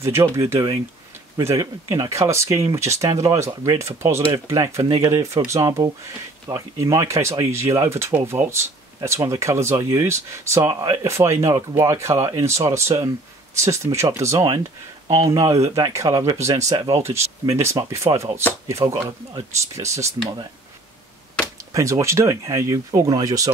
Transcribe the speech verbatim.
the job you're doing with a you know colour scheme which is standardised, like red for positive, black for negative, for example. Like in my case, I use yellow for twelve volts. That's one of the colours I use. So if I know a wire colour inside a certain system which I've designed, I'll know that that colour represents that voltage. I mean, this might be five volts if I've got a, a split system like that. Depends on what you're doing, how you organise yourself.